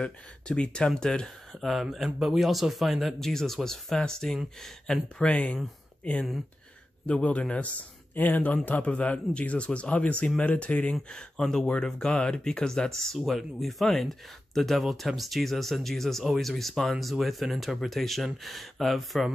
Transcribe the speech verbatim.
to be tempted, um, and but we also find that Jesus was fasting and praying in the wilderness. And on top of that, Jesus was obviously meditating on the word of God, because that's what we find. The devil tempts Jesus, and Jesus always responds with an interpretation uh, from